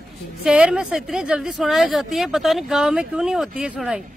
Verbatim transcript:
शहर में इतनी जल्दी सुनाई जाती है, पता नहीं गांव में क्यों नहीं होती है सुनाई।